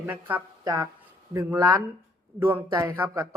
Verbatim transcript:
นะครับจากหนึ่งล้านดวงใจครับกับ